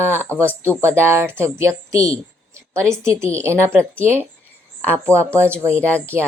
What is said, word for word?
આ વસ્તુ, પદાર્થ, વ્યક્તિ, પરિસ્થિતિ એના પ્રત્યે આપોઆપ જ વૈરાગ્ય